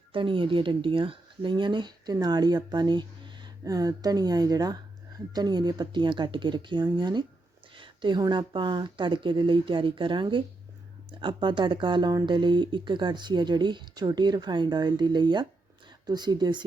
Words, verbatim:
ਧਨੀਏ ਦੀਆਂ ਡੰਡੀਆਂ ਲਈਆਂ ਨੇ ਅਤੇ ਨਾਲ ਹੀ ਆਪਾਂ ਨੇ ਧਨੀਆ ਜਿਹੜਾ ਧਨੀਏ ਦੀਆਂ ਪੱਤੀਆਂ ਕੱਟ ਕੇ ਰੱਖੀਆਂ ਹੋਈਆਂ ਨੇ। ਅਤੇ ਹੁਣ ਆਪਾਂ ਤੜਕੇ ਦੇ ਲਈ ਤਿਆਰੀ ਕਰਾਂਗੇ। ਆਪਾਂ ਤੜਕਾ ਲਾਉਣ ਦੇ ਲਈ ਇੱਕ ਕੜਛੀ ਆ ਜਿਹੜੀ ਛੋਟੀ ਰਿਫਾਈਨਡ ਆਇਲ ਦੀ ਲਈ ਆ। ਤੁਸੀਂ ਦੇਸੀ